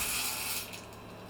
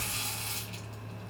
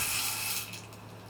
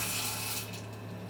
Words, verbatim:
(no speech)